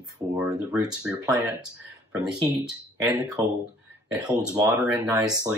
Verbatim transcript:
for the roots of your plant from the heat and the cold. It holds water in nicely.